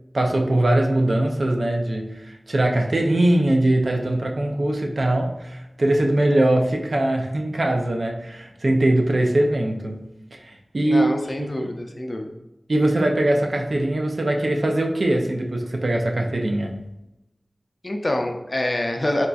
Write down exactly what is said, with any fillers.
passou por várias mudanças, né? De tirar a carteirinha, de estar estudando para concurso e tal. Teria sido melhor ficar em casa, né? Sem ter ido para esse evento. Não, E, sem dúvida, sem dúvida. e você vai pegar sua carteirinha e você vai querer fazer o quê, assim, depois que você pegar sua carteirinha? Então, é,